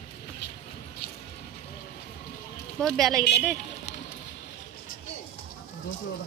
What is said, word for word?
বহুত বেয়া লাগিলে দেই।